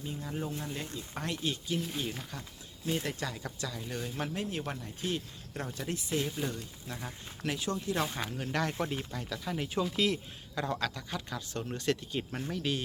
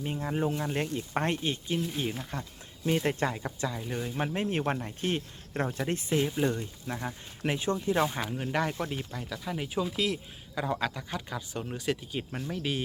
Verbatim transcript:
มีงานลงงานเลี้ยงอีกไปอีกกินอีกนะคะมีแต่จ่ายกับจ่ายเลยมันไม่มีวันไหนที่เราจะได้เซฟเลยนะคะในช่วงที่เราหาเงินได้ก็ดีไปแต่ถ้าในช่วงที่เราอัตคัดขัดสนหรือเศรษฐกิจมันไม่ดี